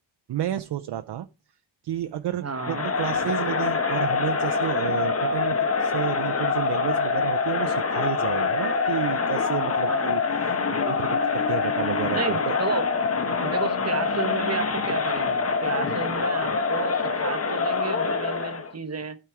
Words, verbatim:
मैं ये सोच रहा था कि अगर प्रॉपर हाँ। क्लासेस लगे और हमें जैसे अ, मैथमेटिक्स से रिलेटेड जो लैंग्वेज वगैरह होती है वो सिखाई जाए, है ना? कि कैसे मतलब कि इंटरप्रेट करते हैं डेटा वगैरह नहीं, को तो देखो देखो क्लासेस में भी आपको क्या करेंगे, क्लासेस में आपको सिखा तो देंगे जो मेन मेन चीजें हैं।